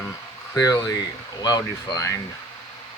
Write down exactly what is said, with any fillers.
clearly well defined.